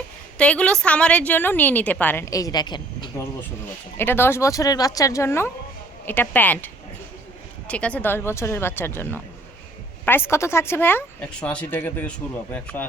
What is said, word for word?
তো এগুলো সামারের জন্য নিয়ে নিতে পারেন। এই যে দেখেন এটা দশ বছরের বাচ্চার জন্য, এটা প্যান্ট, ঠিক আছে, দশ বছরের বাচ্চার জন্য। প্রাইস কত থাকছে ভাইয়া? একশো আশি টাকা থেকে শুরু হবে। একশো